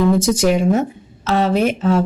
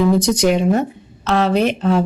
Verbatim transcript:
ഒന്നിച്ചു ചേർന്ന് ആവേ ആവേ